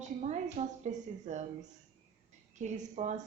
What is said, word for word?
que mais nós precisamos, que eles possam